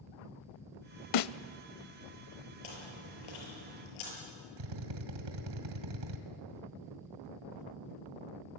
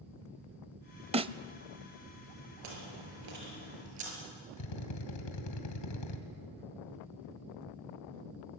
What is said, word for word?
(no speech)